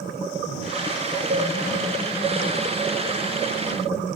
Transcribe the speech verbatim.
(no speech)